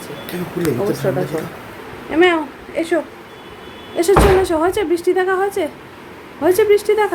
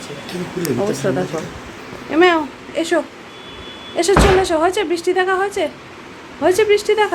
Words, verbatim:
অবস্থা দেখো। এমেও এসো এসো চলে এসো। হয়েছে বৃষ্টি দেখা? হয়েছে হয়েছে বৃষ্টি দেখা?